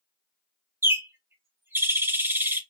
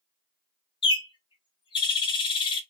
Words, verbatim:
(no speech)